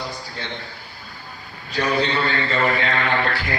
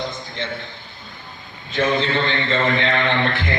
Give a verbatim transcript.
together. Joe's even going down on mechanics.